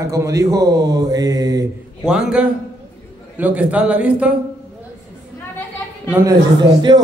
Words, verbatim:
Como dijo eh, Juanga, lo que está a la vista no necesita.